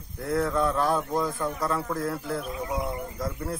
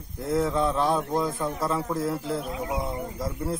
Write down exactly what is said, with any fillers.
ఏ రాబోయే సౌకర్యం కూడా ఏంటి లేదు. ఒక గర్భిణీ